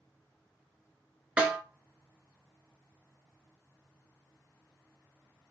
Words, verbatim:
(no speech)